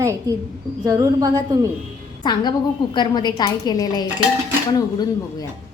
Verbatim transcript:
आहे ती जरूर बघा तुम्ही. सांगा बघू कुकरमध्ये काय केलेलं आहे ते, पण उघडून बघूया.